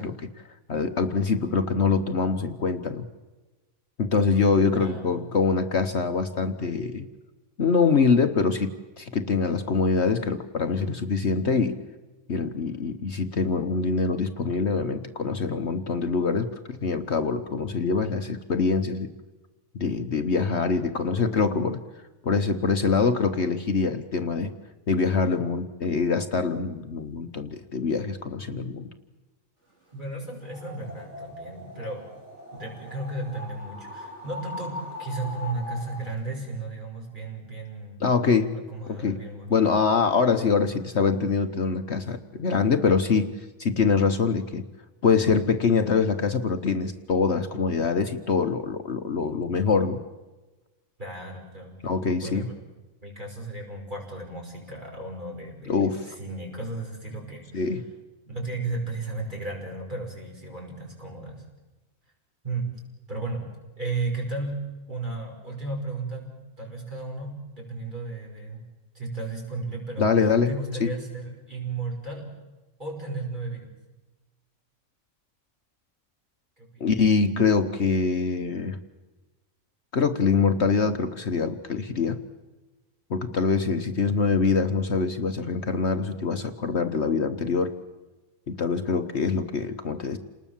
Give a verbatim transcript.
lo que al, al principio creo que no lo tomamos en cuenta, ¿no? Entonces yo, yo creo que co- con, una casa bastante, no humilde, pero sí, sí que tenga las comodidades, creo que para mí sería suficiente y, y, el- y, y- y si tengo un dinero disponible, obviamente conocer un montón de lugares, porque al fin y al cabo lo que uno se lleva es las experiencias de, de, de viajar y de conocer. Creo que por, por ese, por ese lado creo que elegiría el tema de, de viajarlo, en un- eh, gastarlo en, en un montón de, de viajes conociendo el mundo. Bueno, eso, eso es verdad también, pero dep- creo que depende mucho. No tanto quizá por una casa grande, sino digamos bien, bien, Ah, ok, una ok. comodidad bien Bueno, bonita. ah, ahora sí, ahora sí te estaba entendiendo tener una casa grande, pero sí, sí tienes razón de que puede ser pequeña tal vez la casa, pero tienes todas las comodidades y todo lo, lo, lo, lo, lo mejor, ¿no? Claro, claro. Ok, Por sí. ejemplo, en mi caso sería como un cuarto de música, uno de, de Uf, cine, cosas de ese estilo que sí. no tienen que ser precisamente grandes, ¿no? Pero sí, sí bonitas, cómodas. Mm, Pero bueno, eh, ¿qué tal? Una última pregunta, tal vez cada uno, dependiendo de, de si estás disponible, pero Dale, ¿te dale, gustaría sí. ser inmortal o tener nueve vidas? ¿Qué opinas? Y creo que, creo que la inmortalidad creo que sería algo que elegiría, porque tal vez si, si tienes nueve vidas no sabes si vas a reencarnar o si te vas a acordar de la vida anterior. Y tal vez creo que es lo que, como te decía,